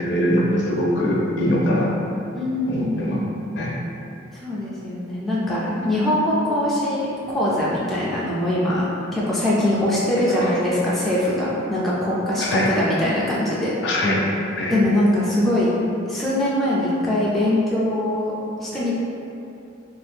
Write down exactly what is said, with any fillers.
れるのもすごくいいのかなとう思ってまん。すね。そうですよね。なんか、日本語講師講座みたいなのも今、結構最近推してるじゃないですか、政府が。なんか国家資はい。格だみたいな感じで。はい。はい。でもなんかすごい、数年前に一回勉強してみ